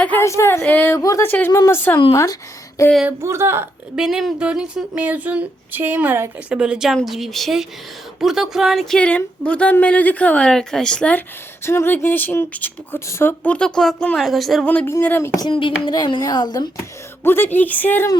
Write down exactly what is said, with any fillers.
Arkadaşlar e, burada çalışma masam var. E, burada benim dördüncü sınıf mezun şeyim var arkadaşlar. Böyle cam gibi bir şey. Burada Kur'an-ı Kerim. Burada melodika var arkadaşlar. Sonra burada güneşin küçük bir kutusu. Burada kulaklığım var arkadaşlar. Bunu bin lira mı iki bin lira mı ne aldım. Burada bilgisayarım